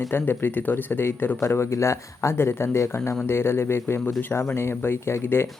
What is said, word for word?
ತಂದೆ ಪ್ರೀತಿ ತೋರಿಸದೇ ಇದ್ದರೂ ಪರವಾಗಿಲ್ಲ, ಆದರೆ ತಂದೆಯ ಕಣ್ಣ ಮುಂದೆ ಇರಲೇಬೇಕು ಎಂಬುದು ಶ್ರಾವಣಿಯ ಬಯಕೆಯಾಗಿದೆ.